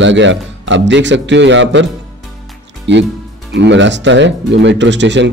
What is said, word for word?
गया। आप देख सकते हो यहाँ पर ये रास्ता है जो मेट्रो स्टेशन